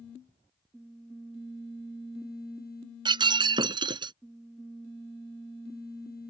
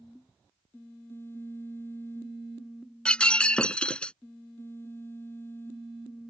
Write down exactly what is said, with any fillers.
(no speech)